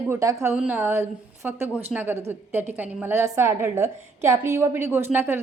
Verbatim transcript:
घोटा खाऊन फक्त घोषणा करत होती त्या ठिकाणी. मला असं आढळलं की आपली युवा पिढी घोषणा करते